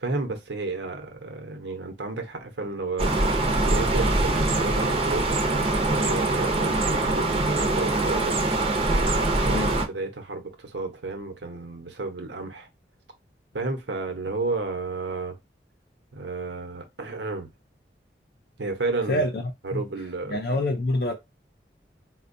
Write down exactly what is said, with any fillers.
فاهم. بس هي يعني انت عندك حق فعلا، إن هو كده كده السوشيال ميديا كانت بدايتها حرب اقتصاد، فاهم، كان بسبب القمح، فاهم. فاللي هو آه، هي فعلا فعلا. حروب ال يعني اقول لك برضه